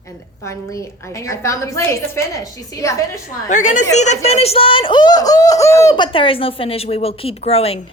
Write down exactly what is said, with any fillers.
And finally, I, I found the place. You see the finish. You see yeah. the finish line. We're going to see the finish line. Ooh, ooh, ooh. But there is no finish. We will keep growing.